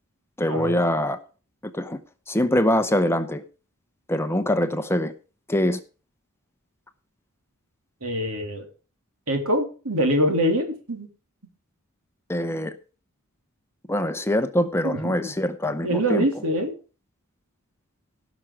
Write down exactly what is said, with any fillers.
Te voy a... Siempre va hacia adelante, pero nunca retrocede. ¿Qué es? Eh, Echo de League of Legends. Eh, bueno, es cierto, pero no es cierto al mismo Él lo tiempo. dice, ¿eh?